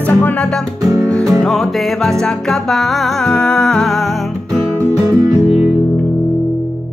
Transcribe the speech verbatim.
con nada, no te vas a acabar.